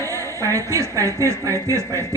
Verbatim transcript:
पैंतीस पैंतीस पैंतीस पैंतीस